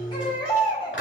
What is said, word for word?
(no speech)